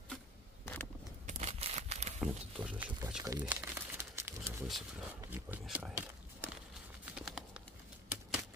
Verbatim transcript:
Нет, тут тоже еще пачка есть. Тоже высыплю, не помешает.